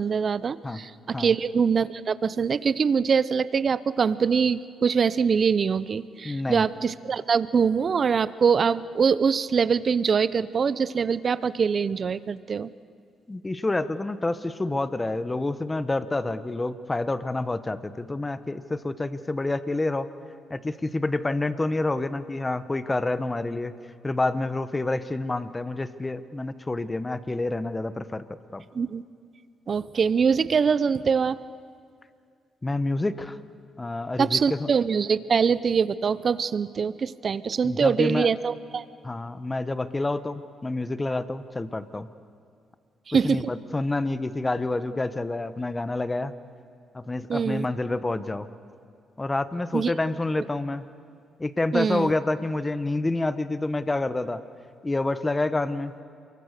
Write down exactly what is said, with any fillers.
पसंद है ज्यादा। हाँ हाँ। अकेले घूमना ज्यादा पसंद है, क्योंकि मुझे ऐसा लगता है कि आपको कंपनी कुछ वैसी मिली नहीं होगी जो नहीं। आप जिसके साथ आप घूमो और आपको आप उ, उस लेवल पे इंजॉय कर पाओ जिस लेवल पे आप अकेले इंजॉय करते हो। इशू रहता था ना, ट्रस्ट इशू बहुत रहा है लोगों से, मैं डरता था कि लोग फायदा उठाना बहुत चाहते थे, तो मैं अके- इससे सोचा कि इससे बढ़िया अकेले रहो। एटलीस्ट किसी पर डिपेंडेंट तो नहीं रहोगे ना कि हाँ कोई कर रहा है तुम्हारे लिए, फिर बाद में फिर वो फेवर एक्सचेंज मांगता है मुझे, इसलिए मैंने छोड़ ही दिया। मैं अकेले ही रहना ज्यादा प्रेफर करता हूँ। ओके, म्यूजिक कैसा सुनते हो आप? मैं म्यूजिक कब अरिजीत के सुनते सुन। हो म्यूजिक, पहले तो ये बताओ कब सुनते हो, किस टाइम पे सुनते हो, जब भी मैं, डेली ऐसा होता है? हाँ मैं जब अकेला होता हूँ मैं म्यूजिक लगाता हूँ, चल पड़ता हूँ। कुछ नहीं पता, सुनना नहीं है किसी का आजू बाजू क्या चल रहा है, अपना गाना लगाया, अपने अपने हम्म। मंजिल पे पहुंच जाओ। और रात में ये। सोते टाइम सुन लेता हूँ मैं। एक टाइम तो ऐसा हो हम्म। गया था कि मुझे नींद ही नहीं आती थी, तो मैं क्या करता था, ईयरबड्स लगाए कान में,